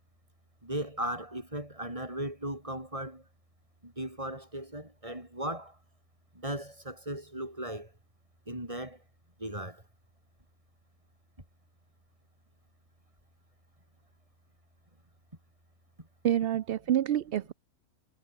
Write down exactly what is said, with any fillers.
They are effect underway to comfort deforestation. And what does success look like in that regard? There are definitely efforts